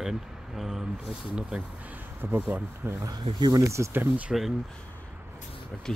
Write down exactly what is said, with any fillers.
Um, but this is nothing above one. Yeah. A human is just demonstrating a